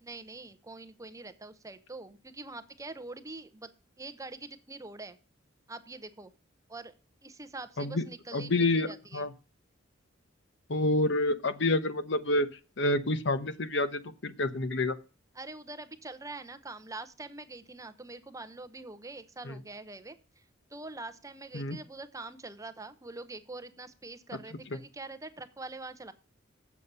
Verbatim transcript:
नहीं नहीं, कोई कोई नहीं रहता उस साइड तो, क्योंकि वहां पे क्या है, रोड भी बत, एक गाड़ी की जितनी रोड है, आप ये देखो, और इस हिसाब से बस अभी निकल ही अभी निकल जाती है। हाँ, और अभी अगर मतलब अ, कोई सामने से भी आ जाए तो फिर कैसे निकलेगा? अरे उधर अभी चल रहा है ना काम, लास्ट टाइम मैं गई थी ना, तो मेरे को मान लो अभी हो गए एक साल हो हम्म। गया है गए हुए। तो लास्ट टाइम मैं गई थी हम्म। जब उधर काम चल रहा था, वो लोग एक और इतना स्पेस कर रहे अच्छा थे, अच्छा। क्योंकि क्या रहता है, ट्रक वाले वहां चला